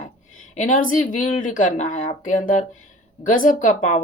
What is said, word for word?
है। Energy build करना है आपके अंदर, गजब का पावर